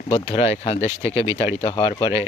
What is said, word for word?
বৌদ্ধরা এখান দেশ থেকে বিতাড়িত হওয়ার পরে